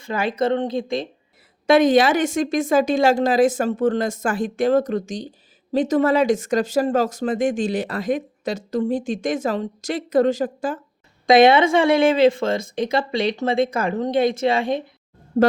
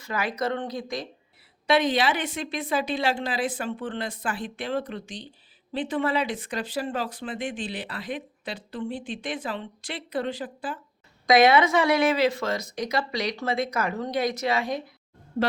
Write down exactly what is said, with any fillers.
Fry करून घेते। तर या रेसिपीसाठी लागणारे संपूर्ण साहित्य व कृती मी तुम्हाला डिस्क्रिप्शन बॉक्समध्ये दिले आहेत, तर तुम्ही तिथे जाऊन चेक करू शकता। तयार झालेले वेफर्स एका प्लेटमध्ये काढून घ्यायचे आहे।